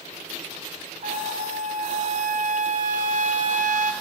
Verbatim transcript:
(no speech)